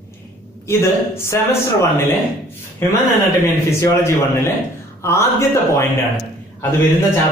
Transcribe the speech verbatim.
ഇത് സെമസ്റ്റർ വണ്ണിലെ human anatomy and physiology വണ്ണിലെ ആദ്യത്തെ പോയിന്റ് ആണ്. അത് വരുന്ന